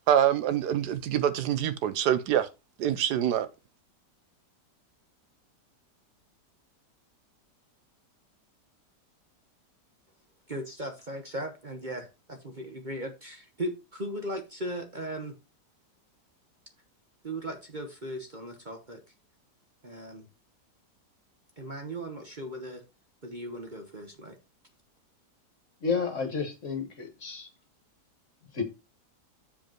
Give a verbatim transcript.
um, and, and to give that different viewpoint. So, yeah, interested in that. Good stuff. Thanks, Ab. And yeah, I completely agree. Uh, who who would like to um, who would like to go first on the topic? Um, Emmanuel, I'm not sure whether whether you want to go first, mate. Yeah, I just think it's the